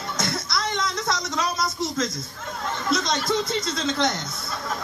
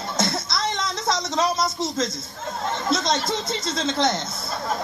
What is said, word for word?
I ain't lying, this how I look at all my school pictures. Look like two teachers in the class.